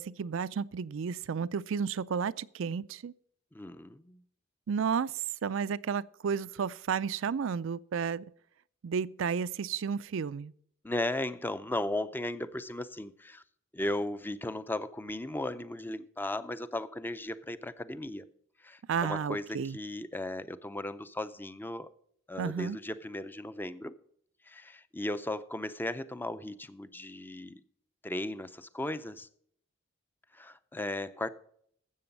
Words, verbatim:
Sei que bate uma preguiça. Ontem eu fiz um chocolate quente. Hum. Nossa, mas aquela coisa, o sofá me chamando pra deitar e assistir um filme. É, então. Não, ontem ainda por cima, assim, eu vi que eu não estava com o mínimo ânimo de limpar, mas eu estava com energia pra ir pra academia. É uma Ah, coisa ok. que, eh, eu tô morando sozinho, hã, desde o Aham. dia primeiro de novembro, e eu só comecei a retomar o ritmo de treino, essas coisas, eh, quar